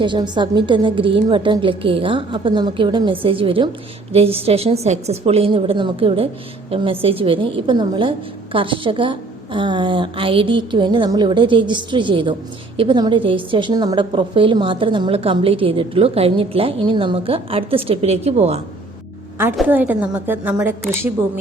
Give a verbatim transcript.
ശേഷം സബ്മിറ്റ് എന്ന green button click ചെയ്യുക. അപ്പോൾ നമുക്കിവിടെ മെസ്സേജ് വരും, രജിസ്ട്രേഷൻ സക്സസ്ഫുള്ളി എന്ന് ഇവിടെ നമുക്കിവിടെ മെസ്സേജ് വരും. ഇപ്പോൾ നമ്മൾ കർഷക ഐ ഡിക്ക് വേണ്ടി നമ്മളിവിടെ രജിസ്റ്റർ ചെയ്തു. ഇപ്പോൾ നമ്മുടെ രജിസ്ട്രേഷൻ നമ്മുടെ പ്രൊഫൈൽ മാത്രമേ നമ്മൾ കംപ്ലീറ്റ് ചെയ്തിട്ടുള്ളൂ, കഴിഞ്ഞിട്ടില്ല. ഇനി നമുക്ക് അടുത്ത സ്റ്റെപ്പിലേക്ക് പോകാം. അടുത്തതായിട്ട് നമുക്ക് നമ്മുടെ കൃഷിഭൂമി